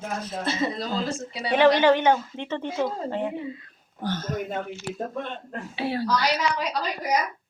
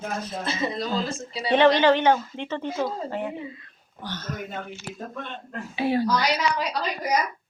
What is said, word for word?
Ilaw, ilaw, ilaw. Dito, dito. Ayan. Okay, nakikita ba? Ayun. Okay na, okay, okay, kuya?